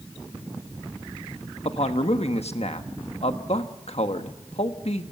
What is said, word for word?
Upon removing the snap, a buck-colored, pulpy